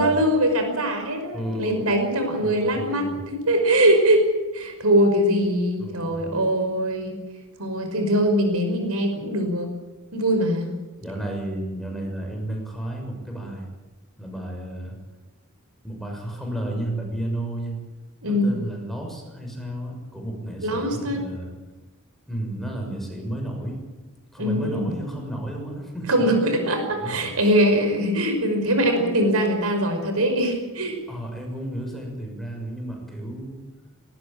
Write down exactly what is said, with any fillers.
giao lưu với khán giả hết, ừ. lên đánh cho mọi người lăn mắt. Thua cái gì, trời ơi. Thôi thì thôi mình đến mình nghe cũng được, vui mà. Dạo này dạo này là em đang khoái một cái bài là bài một bài không lời nha, bài piano nha, nó ừ. tên là Lost hay sao á, của một nghệ sĩ. Lost á. Ừ, nó là nghệ sĩ mới nổi, không phải ừ. mới nổi, không nổi luôn á. Không nổi. Thế mà em cũng tìm ra người ta giỏi thật đấy. Ờ, em cũng không hiểu sao em tìm ra nữa, nhưng mà kiểu